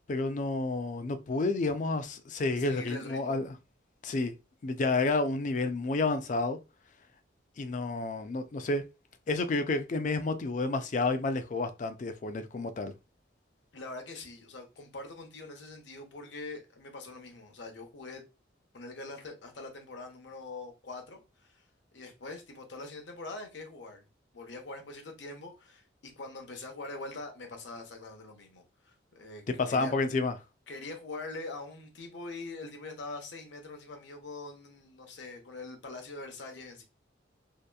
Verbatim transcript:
pero no, no pude, digamos, as- seguir el Seguirle el ritmo. ritmo. Al, sí, ya era un nivel muy avanzado y no, no, no sé, eso creo que, que me desmotivó demasiado y me alejó bastante de Fortnite como tal. La verdad que sí, o sea, comparto contigo en ese sentido porque me pasó lo mismo. O sea, yo jugué, poner que hasta hasta la temporada número cuatro y después, tipo, toda la siguiente temporada dejé de jugar. Volví a jugar después de cierto tiempo y cuando empecé a jugar de vuelta me pasaba exactamente lo mismo. Eh, Te que pasaban quería, por encima. quería jugarle a un tipo y el tipo ya estaba a seis metros encima mío con, no sé, con el Palacio de Versalles encima.